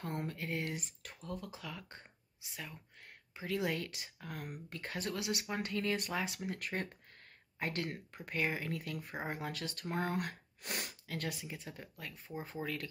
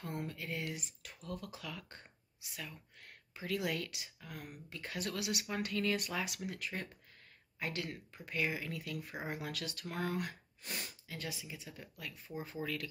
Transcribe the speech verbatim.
home. It is twelve o'clock, so pretty late. Um, because it was a spontaneous last minute trip, I didn't prepare anything for our lunches tomorrow. And Justin gets up at like four forty to